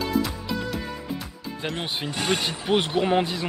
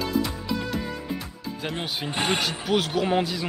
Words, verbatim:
Les amis, on se fait une petite pause gourmandise.